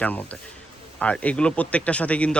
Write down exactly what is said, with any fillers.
একটার মধ্যে। আর এগুলো প্রত্যেকটার সাথে কিন্তু